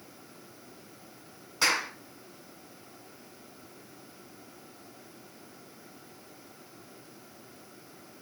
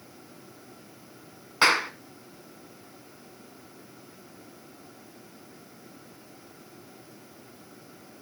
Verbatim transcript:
(no speech)